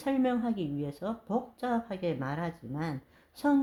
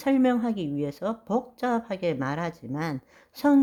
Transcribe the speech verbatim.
설명하기 위해서 복잡하게 말하지만 성